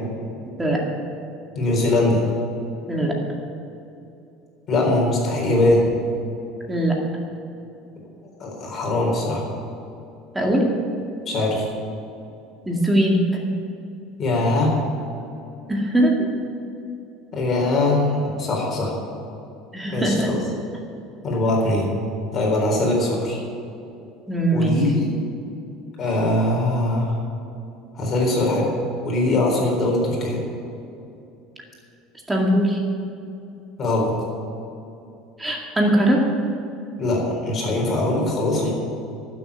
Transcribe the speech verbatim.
لا. نيوزيلندا. لا. لا، ما هو مستحيل يابان. لا. حرام الصراحة. اقول مش عارف. السويد. ياه. ياه، صح صح. ماشي خلاص. أربعة اتنين. طيب أنا هسألك سؤال. ماشي. قوليلي. آه هسألك سؤال حلو. قوليلي إيه عاصمة دولة تركيا؟ اسطنبول. غلط. أنقرة. لا، مش هينفع أقولك خلاص.